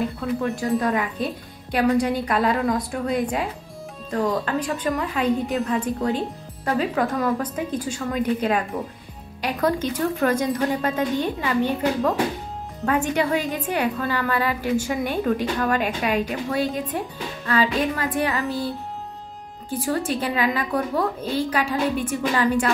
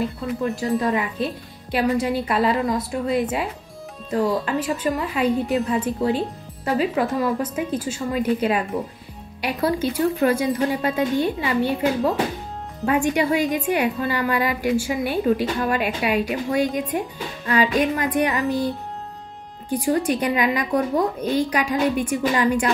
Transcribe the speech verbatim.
অনেকক্ষণ পর্যন্ত রাখে কেমন জানি কালারও নষ্ট হয়ে যায়। তো আমি সবসময় হাই হিটে ভাজি করি, তবে প্রথম অবস্থায় কিছু সময় ঢেকে রাখবো। এখন কিছু ফ্রোজেন ধনেপাতা দিয়ে নামিয়ে ফেলবো। ভাজিটা হয়ে গেছে, এখন আমার আর টেনশন নেই, রুটি খাওয়ার একটা আইটেম হয়ে গেছে। আর এর মাঝে আমি কিছু চিকেন রান্না করব। এই কাঁঠালের বিচিগুলো আমি